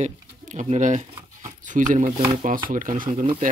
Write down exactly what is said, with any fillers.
আপনারা সুইচের মাধ্যমে পাওয়ার সকেট কানেকশন করবেন। তো